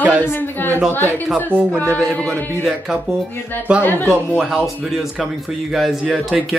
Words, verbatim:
guys, we're not that couple. We're never ever going to be that couple. But we've got more house videos coming for you guys. Yeah, take care.